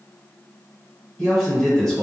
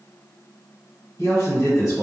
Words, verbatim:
He often did this while